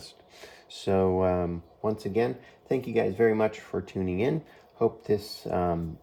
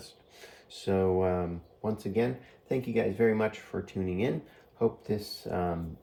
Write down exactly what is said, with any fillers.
So um, once again, thank you guys very much for tuning in. Hope this um,